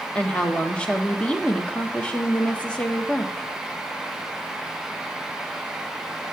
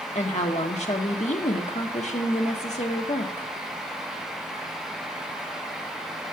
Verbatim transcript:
And how long shall we be in accomplishing the necessary work?